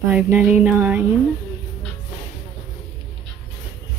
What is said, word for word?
five ninety-nine.